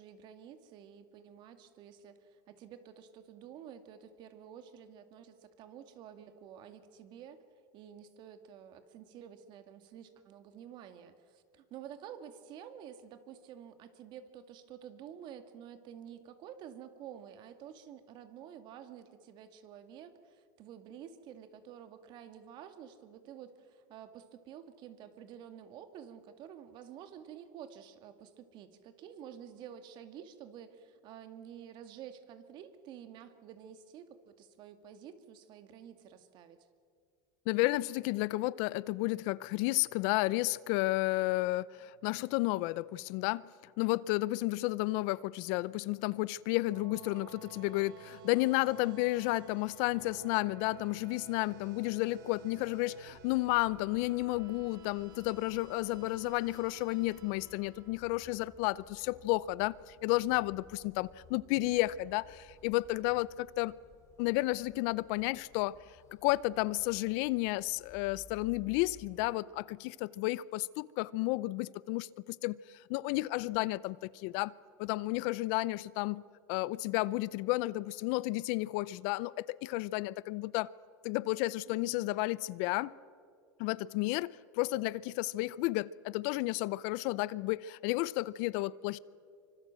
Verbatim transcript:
и границы, и понимать, что если о тебе кто-то что-то думает, то это в первую очередь относится к тому человеку, а не к тебе, и не стоит акцентировать на этом слишком много внимания. Но вот а как быть с тем, если, допустим, о тебе кто-то что-то думает, но это не какой-то знакомый, а это очень родной и важный для тебя человек, твой близкий, для которого крайне важно, чтобы ты вот поступил каким-то определенным образом, которым, возможно, ты не хочешь поступить. Какие можно сделать шаги, чтобы не разжечь конфликты и мягко донести какую-то свою позицию, свои границы расставить? Наверное, все-таки для кого-то это будет как риск, да, риск э, на что-то новое, допустим, да. Ну вот, э, допустим, ты что-то там новое хочешь сделать, допустим, ты там хочешь приехать в другую страну, кто-то тебе говорит, да не надо там переезжать, там останься с нами, да, там живи с нами, там будешь далеко, ты не хорошо говоришь, ну мам, там, ну я не могу, там, тут образов- образования хорошего нет в моей стране, тут нехорошие зарплаты, тут все плохо, да, я должна вот, допустим, там, ну переехать, да, и вот тогда вот как-то, наверное, все-таки надо понять, что какое-то там сожаление с э, стороны близких, да, вот о каких-то твоих поступках могут быть, потому что, допустим, ну, у них ожидания там такие, да, вот там у них ожидания, что там э, у тебя будет ребенок, допустим, но ты детей не хочешь, да, но это их ожидания, это как будто тогда получается, что они создавали тебя в этот мир просто для каких-то своих выгод. Это тоже не особо хорошо, да, как бы, я не говорю, что какие-то вот плохие